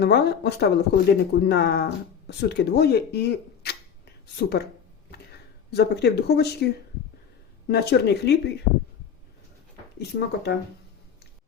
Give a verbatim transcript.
Оставила в холодильнику на сутки двоє і супер. Запекти в духовочці на чорний хліб і смакота.